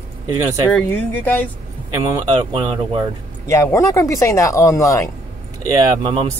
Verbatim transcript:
He's going to say... For you guys? And one, uh, one other word. Yeah, we're not going to be saying that online. Yeah, my mom's